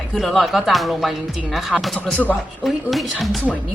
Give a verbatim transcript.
คือแล้วรอยก็จางลงไปจริงๆนะคะกระจกรู้สึกว่าเอ้ยเอ้ยฉันสวยนี่